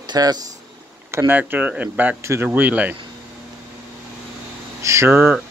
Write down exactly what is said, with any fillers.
test connector and back to the relay. Sure